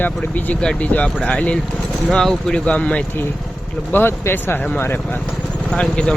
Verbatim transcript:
આપણે બીજી ગાડી जो આપણે હાલીને ન આવવું પડ્યું ગામમાંથી એટલે बहुत पैसा है हमारे पास कारण कि जो